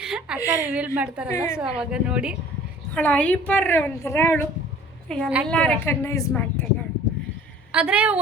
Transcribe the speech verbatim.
ಅಕ್ಕ ರಿವೀಲ್ ಮಾಡ್ತಾರಲ್ಲ, ಸೊ ಅವಾಗ ನೋಡಿ ಅವಳು ಹೈಪರ್ ಒಂಥರ, ಅವಳು ಎಲ್ಲ ರೆಕಗ್ನೈಸ್ ಮಾಡ್ತಾಳೆ. ಆದರೆ